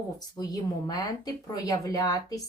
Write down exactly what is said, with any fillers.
в свої моменти, проявлятися.